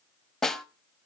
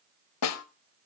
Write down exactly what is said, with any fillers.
(no speech)